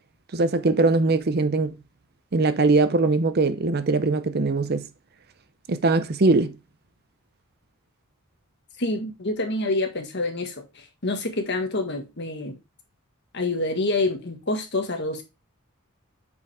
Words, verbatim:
Tú sabes, aquí el peruano es muy exigente en, en la calidad por lo mismo que la materia prima que tenemos es, es tan accesible. Sí, yo también había pensado en eso. No sé qué tanto me, me ayudaría en, en costos a reducir